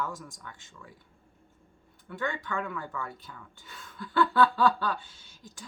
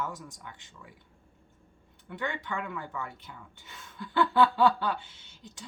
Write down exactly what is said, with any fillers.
thousands actually. I'm very proud of my body count. It